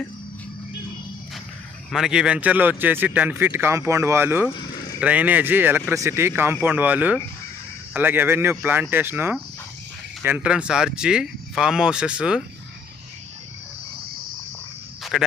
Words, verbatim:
మనకి వెంచర్లో వచ్చేసి టెన్ ఫీట్ కాంపౌండ్ వాలు, డ్రైనేజీ, ఎలక్ట్రిసిటీ, కాంపౌండ్ వాలు, అలాగే avenue plantation, entrance arch, form houses,